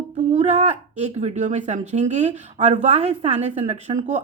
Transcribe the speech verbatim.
पूरा एक वीडियो में समझेंगे और वाह्य स्थानीय संरक्षण को